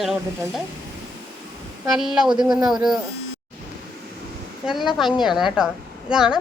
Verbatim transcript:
ഇട്ടിട്ടുണ്ട്. നല്ല ഒതുങ്ങുന്ന ഒരു നല്ല ഭംഗിയാണ് കേട്ടോ. ഇതാണ്